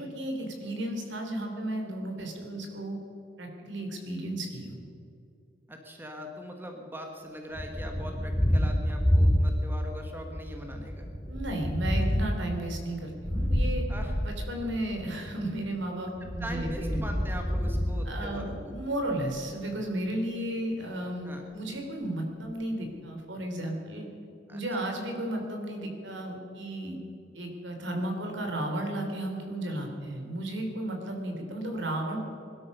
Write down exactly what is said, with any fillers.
But ये एक experience था जहाँ पे मैं दोनों फेस्टिवल्स को प्रैक्टिकली एक्सपीरियंस की हूँ। अच्छा, तो मतलब बात से लग रहा है कि आप बहुत प्रैक्टिकल आदमी हैं, आपको उतना त्योहारों का शौक नहीं है मनाने का। नहीं, मैं इतना टाइम वेस्ट नहीं करती हूँ। ये आह! बचपन में मेरे माँ-बाप अच्छा मुझे टाइम लेते वेस्ट रहते मानते हैं आप लोग इसको अ, त्योहारों को। मोर और लेस बिकॉज़ मेरे लिए अम, हाँ, मुझे कोई मतलब नहीं दिखता। फॉर एग्ज़ाम्पल मुझे अच्छा, आज भी कोई मतलब नहीं दिखता कि एक थर्माकोल का रावण लाके हम क्यों जलाते हैं? मुझे कोई मतलब नहीं दिखता। मतलब रावण